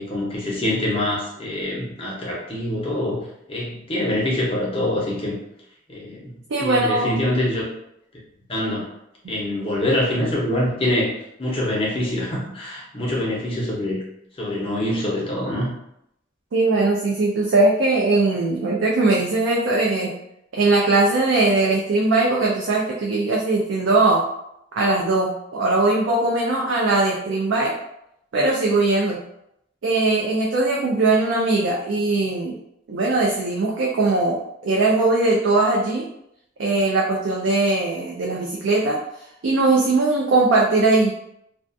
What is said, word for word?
como que se siente más, eh, atractivo todo, eh, tiene beneficios para todo, así que, eh, Sí, sí, bueno, definitivamente yo estoy pensando en volver al gimnasio, porque bueno, tiene muchos beneficios, muchos beneficios sobre sobre no ir, sobre todo, ¿no? sí, bueno, sí, sí, tú sabes que en, ahorita que me dices esto, eh, en la clase de, del stream by, porque tú sabes que estoy asistiendo a las dos, ahora voy un poco menos a la de stream by, pero sigo yendo. Eh, en estos días cumplió año una amiga y bueno, decidimos que como era el hobby de todas allí, eh, la cuestión de, de la bicicleta, y nos hicimos un compartir ahí.